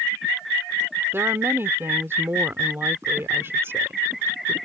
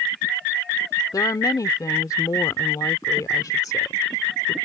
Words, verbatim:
There are many things more unlikely, I should say.